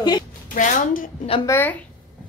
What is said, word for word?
Round number